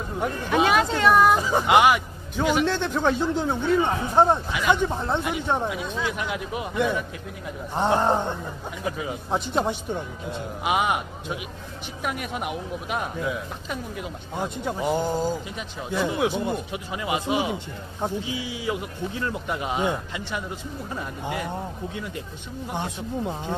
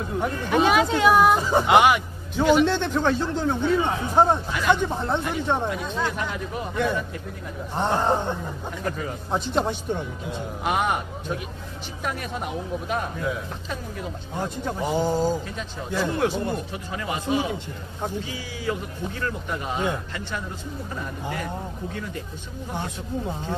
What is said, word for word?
안녕하세요. 아, 이 원내대표가 이 정도면 우리는 안 살아, 아니, 사지 말라는 소리잖아요. 아니, 두 개 사가지고 하나는 예. 대표님 가져갔어요. 아, 하는 걸 들어갔어요. 아, 진짜 맛있더라고요. 괜찮아요. 아, 저기 네. 식당에서 나온 거보다 네. 막 담근 게 더 맛있어요. 아, 진짜 맛있어요. 어, 괜찮죠? 예. 승무요, 승무. 저도 전에 와서 고기, 여기서 고기를 먹다가 네. 반찬으로 승무가 나왔는데 아. 고기는 됐고 승무가 아, 계속 승무만.